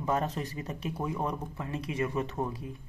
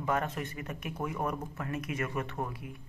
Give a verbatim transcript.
बारह सौ ईस्वी तक की कोई और बुक पढ़ने की ज़रूरत होगी।